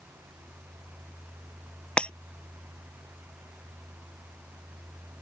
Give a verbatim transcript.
(no speech)